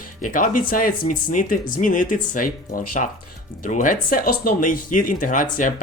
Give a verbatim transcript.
яка обіцяє зміцнити, змінити цей ландшафт. Друге – це основний хід інтеграція